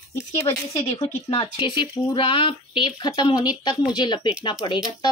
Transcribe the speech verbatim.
इसके वजह से देखो कितना अच्छे से पूरा टेप खत्म होने तक मुझे लपेटना पड़ेगा, तब